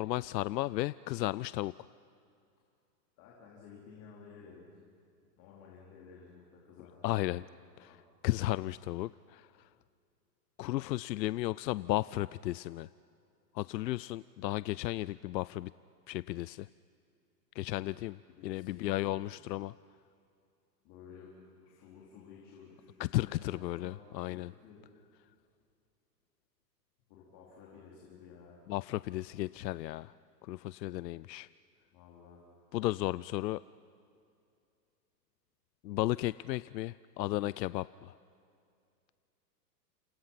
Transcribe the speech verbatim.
Normal sarma ve kızarmış tavuk. Zaten zeytinyağlıya veririz. Normalinde veririz burada kızarmış. Aynen. Kızarmış tavuk. Kuru fasulye mi yoksa Bafra pidesi mi? Hatırlıyorsun, daha geçen yedik bir Bafra bir şey pidesi. Geçen dediğim yine bir, bir ay olmuştur ama. Böyle sulu sulu içiyoruz. Kıtır kıtır böyle, aynen. Bafra pidesi ya. Bafra pidesi geçer ya. Kuru fasulye de neymiş? Vallahi. Bu da zor bir soru. Balık ekmek mi, Adana kebap mı?